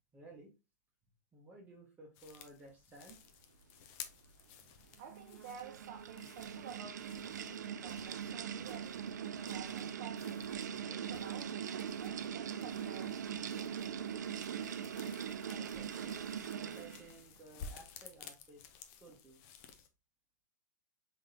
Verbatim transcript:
Really? Why do you prefer that style? I think there is something special about being independent, so yes, independent that it's allowed to express I get that. But I think uh, abstract art is good too.